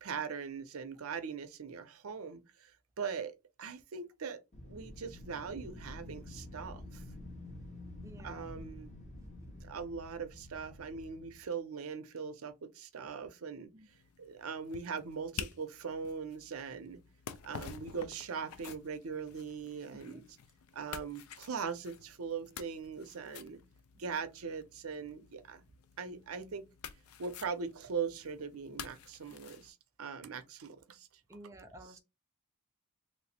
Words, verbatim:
patterns and gaudiness in your home. But I think that we just value having stuff. Yeah. Um, a lot of stuff. I mean, we fill landfills up with stuff, and um, we have multiple phones, and um, we go shopping regularly, and um, closets full of things and gadgets. And yeah, I, I think we're probably closer to being maximalist. Uh, maximalist. Yeah. Um,